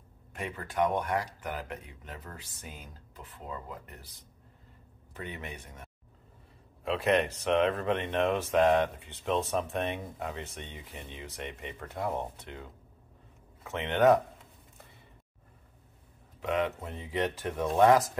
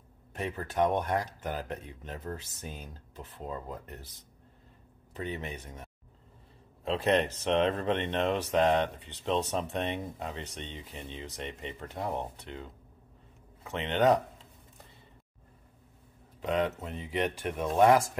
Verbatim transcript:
paper towel hack that I bet you've never seen before. What is pretty amazing though. Okay, so everybody knows that if you spill something, obviously you can use a paper towel to clean it up. But when you get to the last